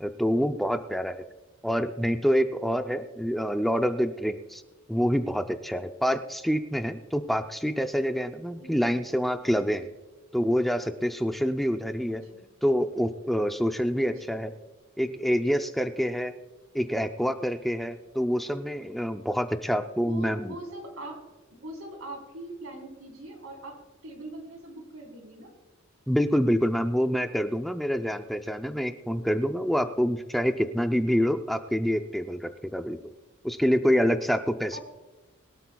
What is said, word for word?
तो वो बहुत प्यारा है। और नहीं तो एक और है, लॉर्ड ऑफ द ड्रिंक्स, वो भी बहुत अच्छा है, पार्क स्ट्रीट में है। तो पार्क स्ट्रीट ऐसा जगह है ना कि लाइन से वहाँ क्लब है, तो वो जा सकते हैं, सोशल भी उधर ही है, तो सोशल भी अच्छा है। एक एरियस करके है, एक एक्वा करके है, तो वो सब में अ, बहुत अच्छा आपको मैम। वो सब आप वो सब आप ही प्लान कीजिए, और आप टेबल वगैरह सब बुक कर देंगे ना। बिल्कुल बिल्कुल मैम, वो मैं कर दूंगा, मेरा जान पहचान है, मैं एक फोन कर दूंगा, वो आपको चाहे कितना भी भीड़ हो आपके लिए एक टेबल रखेगा, बिल्कुल। उसके लिए कोई अलग से आपको पैसे।